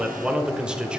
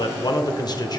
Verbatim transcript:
But one of the constituents